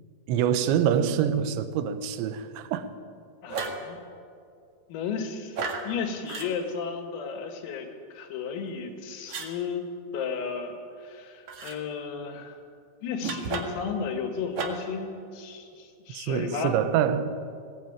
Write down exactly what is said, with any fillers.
有时能吃，有时不能吃。能洗越洗越脏的，而且可以吃的，呃，越洗越脏的有这种东西，水是是吗？的，但